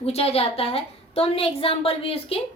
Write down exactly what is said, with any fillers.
पूछा जाता है, तो हमने एग्जाम्पल भी उसके